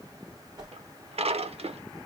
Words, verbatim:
(no speech)